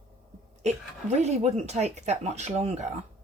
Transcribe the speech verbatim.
it really wouldn't take that much longer